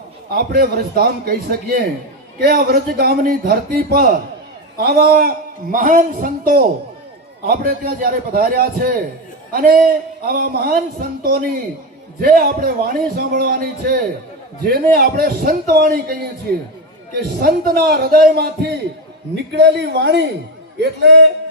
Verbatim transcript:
આપણે વ્રજધામ કહી શકીએ કે આ વ્રજ ગામની ધરતી પર આવા મહાન સંતો આપણે ત્યાં જ્યારે પધાર્યા છે અને આવા મહાન સંતોની જે આપણે વાણી સાંભળવાની છે, જેને આપણે સંતવાણી કહીએ છીએ કે સંતના હૃદયમાંથી નીકળેલી વાણી એટલે